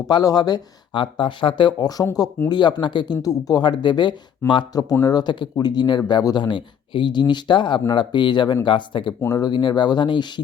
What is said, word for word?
গোপালও হবে, আর তার সাথে অসংখ্য কুঁড়ি আপনাকে কিন্তু উপহার দেবে মাত্র পনেরো থেকে কুড়ি দিনের ব্যবধানে। এই জিনিসটা আপনারা পেয়ে যাবেন গাছ থেকে পনেরো দিনের ব্যবধানে। এই